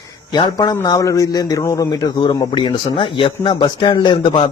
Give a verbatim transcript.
யாழ்ப்பாணம் நாவலர் வீதியிலிருந்து இருநூறு மீட்டர் தூரம் அப்படி என்று சொன்னா எஃப்னா பஸ் ஸ்டாண்ட்ல இருந்து